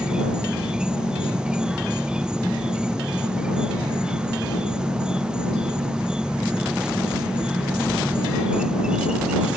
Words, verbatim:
(no speech)